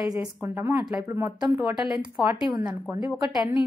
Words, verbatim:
Size వేసుకుంటామో అట్లా. ఇప్పుడు మొత్తం టోటల్ లెంత్ ఫార్టీ ఉందనుకోండి, ఒక టెన్